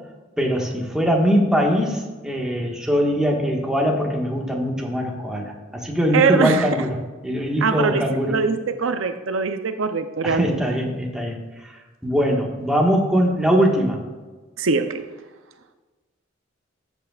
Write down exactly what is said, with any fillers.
pero si fuera mi país, eh, yo diría que el koala porque me gustan mucho más los koalas. Así que elijo igual canguro. Elijo ah, pero canguro. Lo dijiste correcto, lo dijiste correcto. Está bien, está bien. Bueno, vamos con la última. Sí, ok.